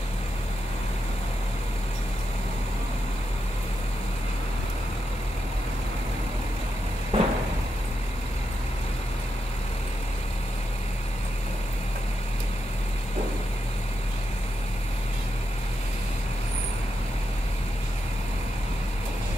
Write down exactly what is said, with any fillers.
(no speech)